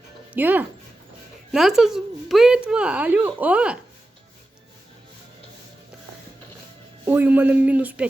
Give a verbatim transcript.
Є. Нас тут битва. Алло, о. Ой, у мене мінус п'ять.